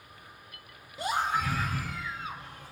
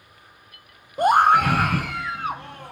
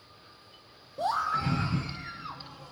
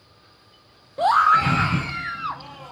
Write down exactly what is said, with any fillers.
(no speech)